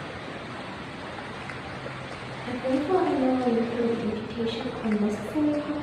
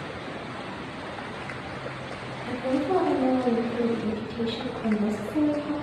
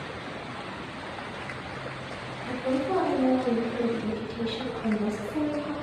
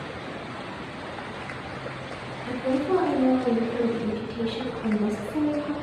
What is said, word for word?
And one more I know a little meditation on the